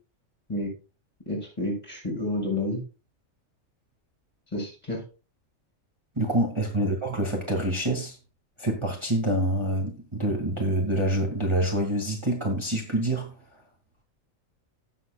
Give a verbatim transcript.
mais être et que je suis heureux dans ma vie, ça c'est clair. Du coup, est-ce qu'on est d'accord que le facteur richesse fait partie d'un, de, de, de la, jo- de la joyeuseté, comme si je puis dire?